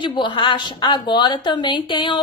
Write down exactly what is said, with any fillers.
de borracha, agora também tem a